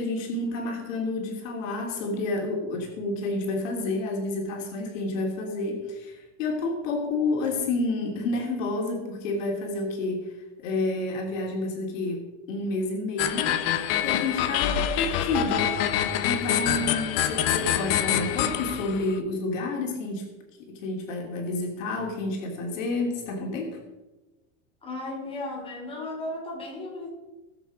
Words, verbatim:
A gente não tá marcando de falar sobre a, o, tipo, o que a gente vai fazer, as visitações que a gente vai fazer. E eu tô um pouco, assim, nervosa, porque vai fazer o quê? É, a viagem vai ser daqui um mês e meio. E a gente tá perdido. Então, você, você pode falar um pouco sobre os lugares que a gente, que, que a gente vai, vai visitar, o que a gente quer fazer? Você tá com tempo? Ai, piada. Não, agora eu tô bem livre.